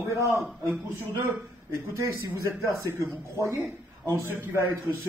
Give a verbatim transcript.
On verra un coup sur deux. Écoutez, si vous êtes là, c'est que vous croyez en ce qui va être ce